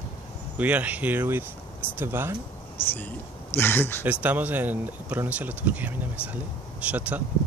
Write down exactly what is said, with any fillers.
We are here with Esteban. Sí. Estamos en... Pronúncialo tú porque a mí no me sale. Shut up.